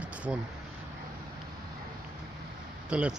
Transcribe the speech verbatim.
Телефон.